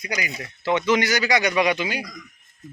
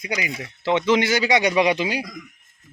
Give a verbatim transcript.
ठीक आहे तो दोन्हीचं बी कागद बघा तुम्ही.